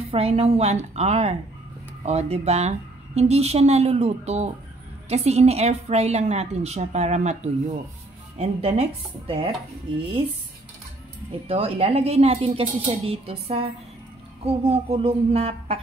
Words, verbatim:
fry ng one hour. O, diba? Hindi siya naluluto. Kasi ini-air fry lang natin siya para matuyo. And the next step is, ito, ilalagay natin kasi siya dito sa kumukulong na